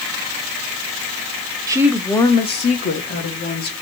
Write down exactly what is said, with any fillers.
She'd worm a secret out of one's